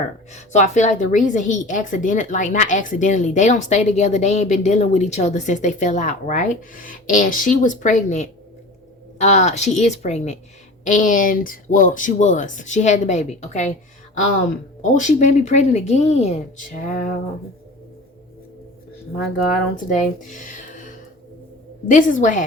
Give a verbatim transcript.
So I feel like the reason he accidentally, like not accidentally, they don't stay together. They ain't been dealing with each other since they fell out, right? And she was pregnant. Uh, she is pregnant. And, well, she was. She had the baby, okay? Um, oh, she may be pregnant again. Child. My God, on today. This is what happened.